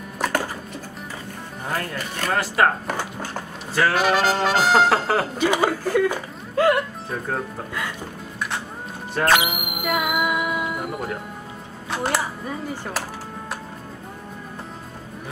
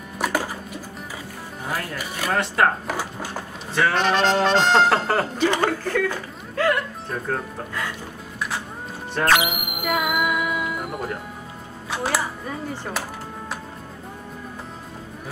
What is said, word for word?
はい、焼きました。じゃーん。逆。逆だった。じゃーん。じゃーん。なんだこりゃ。おや、なんでしょう。